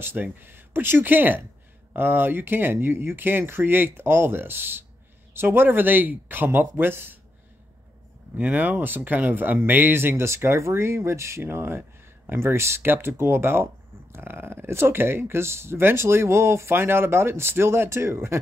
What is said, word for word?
thing, but you can. Uh, you can. You, you can create all this. So whatever they come up with, you know, some kind of amazing discovery, which, you know, I, I'm very skeptical about, uh, it's okay, because eventually we'll find out about it and steal that too.